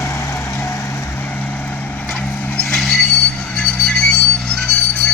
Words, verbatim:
(no speech)